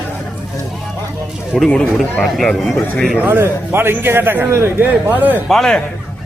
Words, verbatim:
கொடுங்க கொடுங்க கொடுங்க பார்த்துக்கலாம், அது ஒன்றும் பிரச்சனை இல்லை. பாலு இங்கே கேட்டாங்க. பாலு பாலு